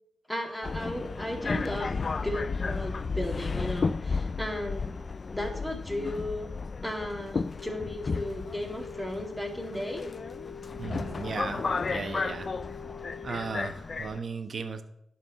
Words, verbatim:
I, I, I, I do love good world building, you know, and that's what drew uh, drew me to Game of Thrones back in day. Mm, yeah, yeah, yeah, yeah. Uh, well, I mean, Game of